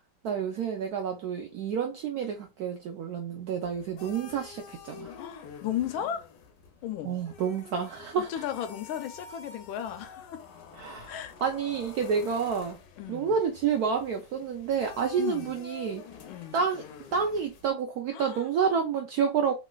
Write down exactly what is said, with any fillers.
나 요새 내가 나도 이런 취미를 갖게 될지 몰랐는데 나 요새 농사 시작했잖아. 농사? 어머. 어, 농사. 어쩌다가 농사를 시작하게 된 거야? 아니 이게 내가 음. 농사를 지을 마음이 없었는데 아시는 음. 분이 음. 땅, 땅이 있다고 거기다 농사를 한번 지어보라고